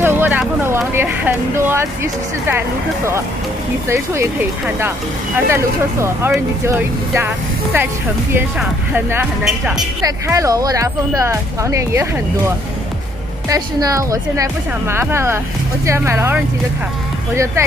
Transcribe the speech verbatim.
沃达丰的网点很多，即使是在卢克索，你随处也可以看到。而在卢克索 ，Orange 只有一家，在城边上，很难很难找。在开罗，沃达丰的网点也很多，但是呢，我现在不想麻烦了，我既然买了 Orange 的卡，我就再